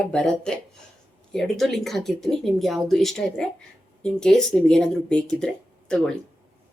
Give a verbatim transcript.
ಬರುತ್ತೆ. ಎರಡದ್ದು ಲಿಂಕ್ ಹಾಕಿರ್ತೀನಿ, ನಿಮ್ಗೆ ಯಾವುದು ಇಷ್ಟ ಇದ್ದರೆ ಇನ್ ಕೇಸ್ ನಿಮ್ಗೆ ಏನಾದರೂ ಬೇಕಿದ್ರೆ ತಗೊಳ್ಳಿ.